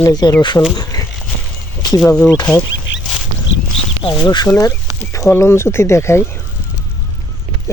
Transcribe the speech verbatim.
এই যে রসুন কীভাবে উঠায়, আর রসুনের ফলন যদি দেখাই,